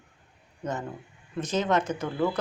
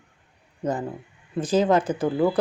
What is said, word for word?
గాను విజయవార్తతో లోక